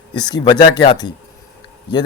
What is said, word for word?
इसकी वजह क्या थी? ये